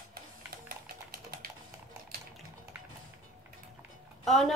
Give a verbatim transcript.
Oh no.